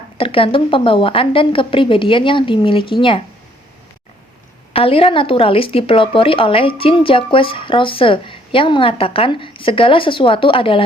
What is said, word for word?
tergantung pembawaan dan kepribadian yang dimilikinya. Aliran naturalis dipelopori oleh Jean-Jacques Rousseau yang mengatakan segala sesuatu adalah